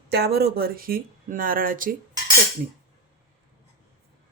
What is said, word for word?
त्याबरोबर ही नारळाची चटणी.